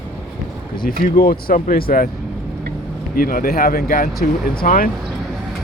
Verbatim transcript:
Because if you go to someplace that, you know, they haven't gone to in time,